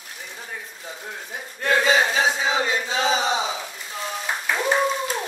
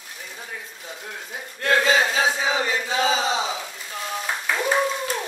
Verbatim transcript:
네, 인사드리겠습니다. 둘, 셋. 뮤클 안녕하세요, 뮤클입니다.